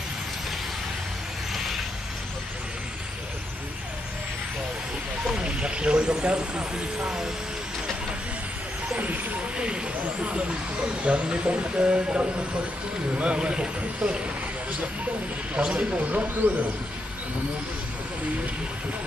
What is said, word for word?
Jangan dipotong, jangan dipotong. Jangan dipotong dulu.